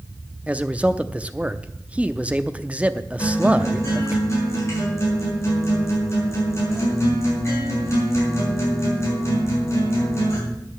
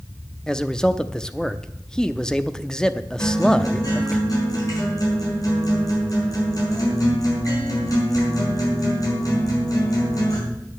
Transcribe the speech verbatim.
As a result of this work, he was able to exhibit a slug of